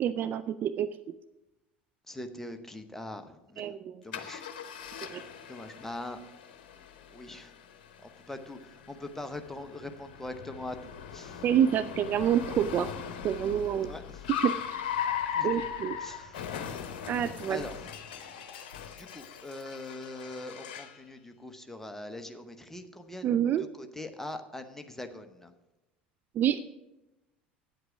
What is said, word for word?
Et maintenant, c'était Euclide. C'était Euclide. Ah, euh, dommage. Dommage. Bah, oui. On peut pas tout. On peut pas répondre, répondre correctement à tout. Et oui, ça serait vraiment trop quoi. C'est vraiment. Ouais. Ah, toi. Alors, du coup, euh, on continue du coup sur euh, la géométrie. Combien mm-hmm. de côtés a un hexagone? Oui.